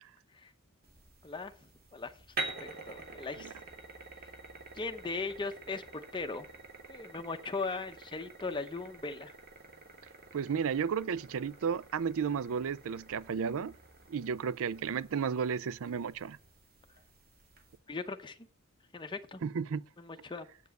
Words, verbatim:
Hola, hola. Perfecto. El ice. ¿Quién de ellos es portero? Eh, Memo Ochoa, el Chicharito, Layún, Vela. Pues mira, yo creo que el Chicharito ha metido más goles de los que ha fallado. Y yo creo que el que le meten más goles es a Memo Ochoa. Yo creo que sí, en efecto. Memo Ochoa.